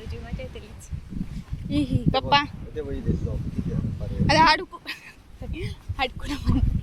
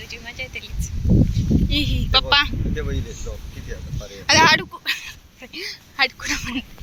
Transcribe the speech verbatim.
तुझी मजा येतेच. ही पप्पा आता हाडकू हाडकू